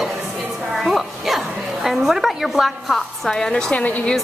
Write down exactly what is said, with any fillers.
Cool. Yeah. And what about your black pots? I understand that you use